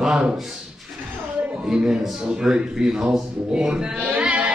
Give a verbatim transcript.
Bibles. Amen. So great to be in the house of the Lord. Amen.